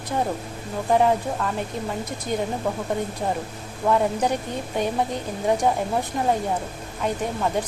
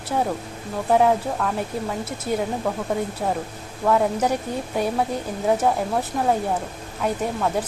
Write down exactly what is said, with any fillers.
వచ్చారు. నూకరాజు ఆమెకి మంచి చీరను బహుకరించారు. వారందరికీ ప్రేమకి ఇంద్రజ ఎమోషనల్ అయ్యారు. అయితే మదర్